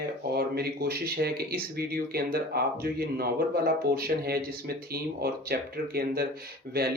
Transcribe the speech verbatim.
और मेरी कोशिश है कि इस वीडियो के अंदर आप जो ये नॉवल वाला पोर्शन है जिसमें थीम और चैप्टर के अंदर वैल्यू